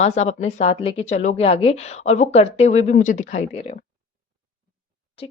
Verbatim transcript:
आप अपने साथ लेके चलोगे आगे और वो करते हुए भी मुझे दिखाई दे रहे हो।